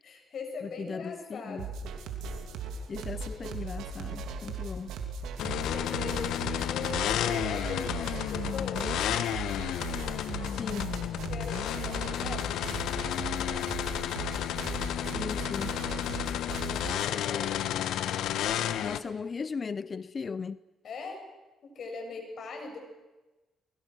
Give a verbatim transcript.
Esse é Pra bem cuidar dos filhos. engraçado. Isso é super engraçado, muito bom. Você lembra de algumas pessoas Sim, que eram irmãos dela? sim, sim. Nossa, eu morria de medo daquele filme. É? Porque ele é meio pálido.